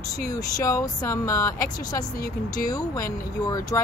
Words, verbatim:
to show some uh, exercises that you can do when you're driving